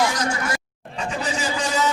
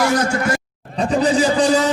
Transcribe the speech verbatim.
आता